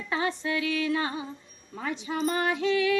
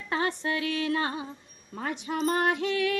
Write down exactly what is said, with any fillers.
तासरेना माझ्या माहे